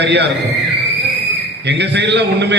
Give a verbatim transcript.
சரியா இருக்கும். எங்க சைடுல ஒண்ணுமே